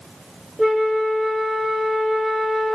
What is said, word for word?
(no speech)